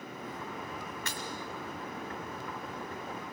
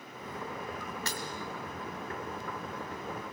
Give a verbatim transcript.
(no speech)